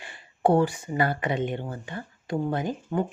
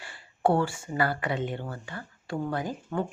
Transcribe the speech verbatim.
course ನಾಲ್ಕರಲ್ಲಿರುವಂಥ ತುಂಬಾ ಮುಖ್ಯ